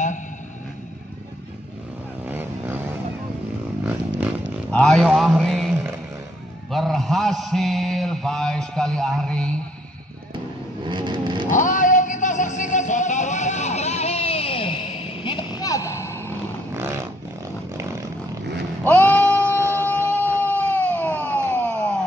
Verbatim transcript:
Ayo Ahri, berhasil, baik sekali Ahri. Ayo kita saksikan suara terakhir. Kita lihat. Oh.